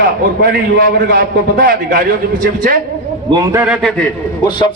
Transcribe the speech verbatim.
और पहले युवा वर्ग आपको पता है अधिकारियों के पीछे पीछे घूमते रहते थे, वो सब